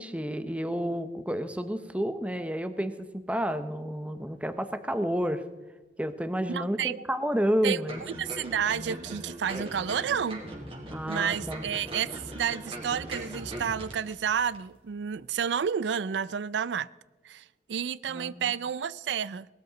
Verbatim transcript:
E eu, eu sou do sul, né? E aí eu penso assim, pá, não, não quero passar calor. Que eu tô imaginando não, tem, que é calorão. Tem né? muita cidade aqui que faz um calorão. Ah, mas tá. é, essas cidades históricas a gente está localizado, se eu não me engano, na Zona da Mata. E também ah. pegam uma serra.